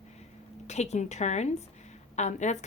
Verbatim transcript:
taking turns. Um, and that's